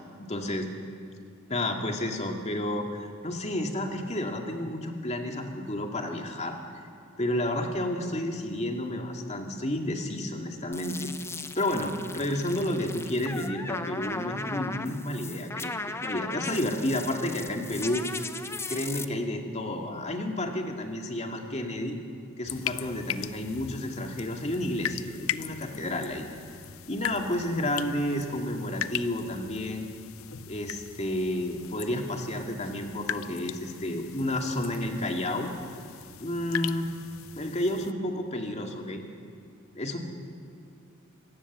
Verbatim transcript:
Entonces, nada, pues eso, pero no sé, está, es que de verdad tengo muchos planes a futuro para viajar, pero la verdad es que aún estoy decidiéndome bastante, estoy indeciso, honestamente. Pero bueno, regresando a lo que tú quieres venirte a Perú, no es muy, muy mala idea, creo. Mira, te vas a divertir, aparte que acá en Perú, créeme que hay de todo. Hay un parque que también se llama Kennedy, que es un parque donde también hay muchos extranjeros, hay una iglesia, hay una catedral ahí. Y nada, pues es grande, es conmemorativo también. Este, podrías pasearte también por lo que es este, una zona en el Callao. Mm, el Callao es un poco peligroso, ¿ok? Es un